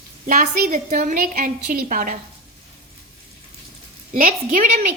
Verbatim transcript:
Lastly, the turmeric and chili powder. Let's give it a mix.